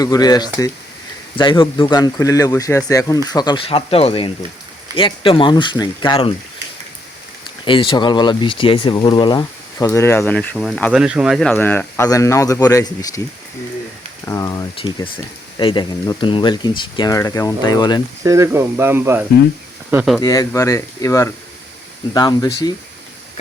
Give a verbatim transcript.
করে আসছে। যাই হোক, দোকান খুলে বসে আছে। এখন সকাল সাতটা বাজে, কিন্তু একটা মানুষ নেই। কারণ এই যে সকালবেলা বৃষ্টি আইছে, ভোরবেলা ফজরের আজানের সময় আজানের সময় আছে, আজানের আজানের নামাজে পরে আইছে বৃষ্টি। ঠিক আছে, এই দেখেন নতুন মোবাইল কিনছি, ক্যামেরাটা কেমন তাই বলেন। সেরকম বাম্পার হুম একবারে। এবার দাম বেশি,